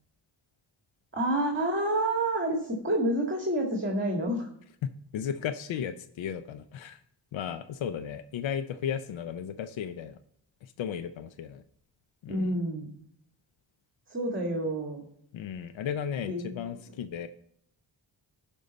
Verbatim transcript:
ああ、あれすっごい難しいやつじゃないの？難しいやつっていうのかな。まあ、そうだね。意外と増やすのが難しいみたいな人もいるかもしれない。ううん。ん。そうだよ。うん。あれがね、一番好で、きで、